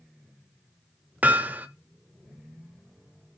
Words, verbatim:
(no speech)